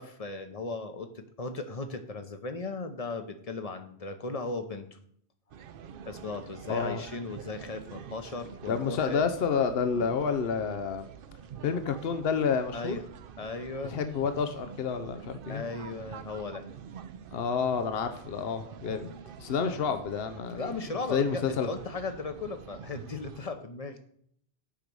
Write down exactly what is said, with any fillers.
في اللي هو هوتل هوتل هوتل ترانسلفانيا ده بيتكلم عن دراكولا هو وبنته اسمه دوت، وازاي اه عايشين وازاي خايف من البشر ده وان هو المسا... ده يا خايف. اسطى، ده, ده اللي هو ال- فيلم الكرتون ده اللي مشهور. ايوه ايوه بتحب واد اشقر كده ولا مش عارف ايه؟ ايوه هو ده. اه ده انا عارفه ده، اه جامد. بس ده مش رعب، ده لا ما... مش مش رعب، زي بجد انت المسلسل. قلت حاجه دراكولا فدي اللي طلع في دماغي.